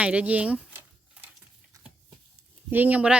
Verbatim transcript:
เด้อยิงยิงยังบ่ได้